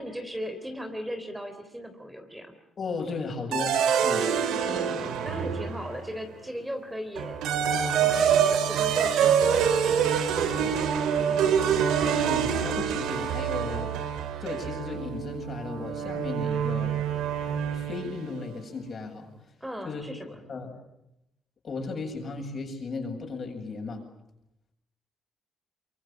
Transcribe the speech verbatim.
你就是经常可以认识到一些新的朋友，这样。哦，对，好多，嗯。那还挺好的，这个这个又可以还有，这其实就引申出来了我下面的一个非运动类的兴趣爱好，就嗯，是是什么？呃，我特别喜欢学习那种不同的语言嘛，